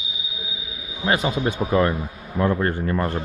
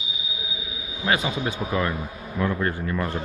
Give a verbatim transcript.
My są sobie spokojne. Można powiedzieć, że nie może